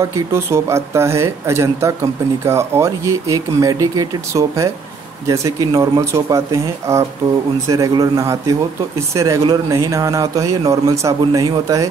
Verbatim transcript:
कीटो soap आता है Ajanta company का और ये एक मेडिकेटेड सोप है। जैसे कि नॉर्मल सोप आते हैं, आप उनसे रेगुलर नहाते हो, तो इससे रेगुलर नहीं नहाना होता है। ये नॉर्मल साबुन नहीं होता है।